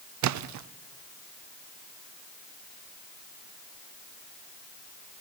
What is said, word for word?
(no speech)